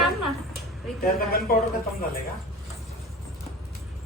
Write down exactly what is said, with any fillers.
Gun powder खतम झालंय का?